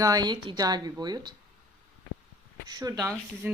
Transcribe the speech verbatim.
Gayet ideal bir boyut. Şuradan sizin